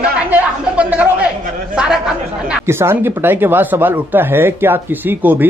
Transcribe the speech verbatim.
किसान की पिटाई के बाद सवाल उठता है, क्या किसी को भी